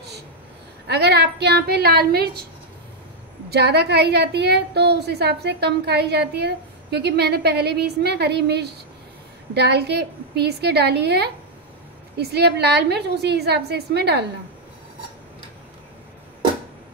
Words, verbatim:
अगर आपके यहाँ पे लाल मिर्च ज़्यादा खाई जाती है तो उस हिसाब से कम खाई जाती है, क्योंकि मैंने पहले भी इसमें हरी मिर्च डाल के पीस के डाली है, इसलिए अब लाल मिर्च उसी हिसाब से इसमें डालना।